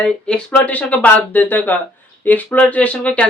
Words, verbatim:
exploitation का बात देता का एक्सप्लॉयटेशन को